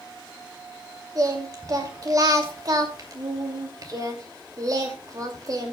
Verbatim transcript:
Sinterklaas kapoentje ligt wat in